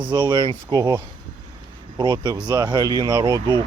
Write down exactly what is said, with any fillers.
Зеленського проти взагалі народу.